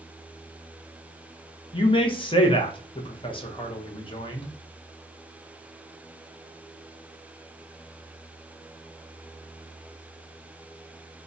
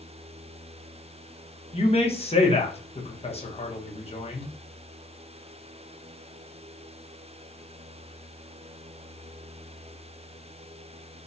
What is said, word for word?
"You may say that," the professor heartily rejoined.